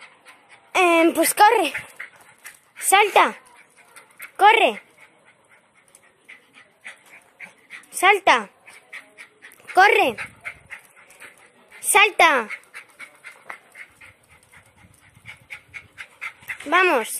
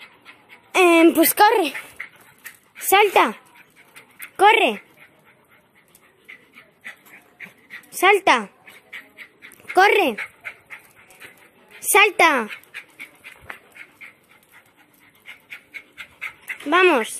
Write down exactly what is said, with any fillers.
Eh, pues corre. Salta. Corre. Salta. Corre. Salta. Vamos.